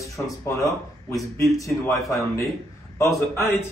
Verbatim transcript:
transponder with built-in Wi-Fi only, or the I